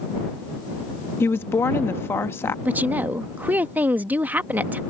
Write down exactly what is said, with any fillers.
He was born in the far south. But you know, queer things do happen at times.